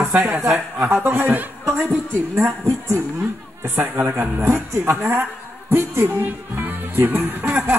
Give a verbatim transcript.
กระแซะกระแซะต้องให้ต้องให้พี่จิ๋มนะฮะพี่จิ๋มกระแซะก็แล้วกันนะพี่จิ๋มนะฮะพี่จิ๋มจิ๋ม